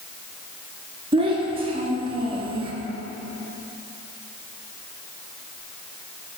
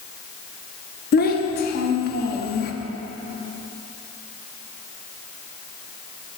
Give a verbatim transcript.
Pretending.